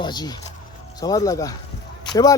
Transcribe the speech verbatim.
भाजी समजलं का? हे बघ